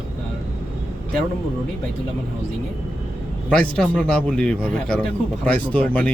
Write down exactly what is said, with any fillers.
আপনার তেরো নম্বর রোডে বাইতুল আমান হাউজিংয়ে। প্রাইসটা আমরা না বলি এইভাবে, কারণ প্রাইস তো মানে